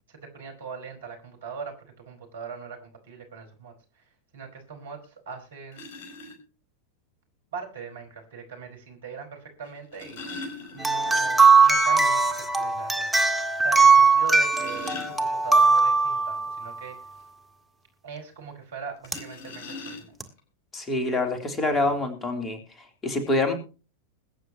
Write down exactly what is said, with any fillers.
se te ponía toda lenta la computadora porque tu computadora no era compatible con esos mods, sino que estos mods hacen parte de Minecraft directamente, se integran perfectamente y no, no cambian mucho tu experiencia. O sea, en el sentido de que tu computadora no le exige tanto, sino que es como que fuera básicamente el Minecraft original. Sí, la verdad es que sí le agrada un montón y, y si pudieran